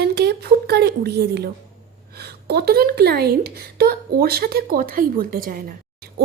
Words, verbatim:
কে ফুটকারে উড়িয়ে দিল। কতজন ক্লায়েন্ট তো ওর সাথে কথাই বলতে চায় না।